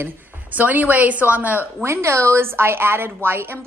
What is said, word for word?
So anyway, so on the windows, I added white and